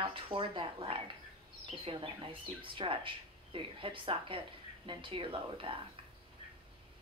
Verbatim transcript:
out toward that leg to feel that nice deep stretch through your hip socket and into your lower back.